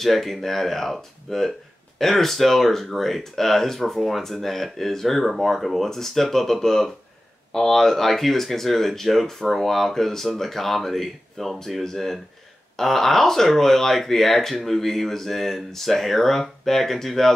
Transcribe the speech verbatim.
checking that out. But Interstellar is great. Uh, his performance in that is very remarkable. It's a step up above. Uh, like he was considered a joke for a while because of some of the comedy films he was in. Uh, I also really like the action movie he was in, Sahara, back in two thousand.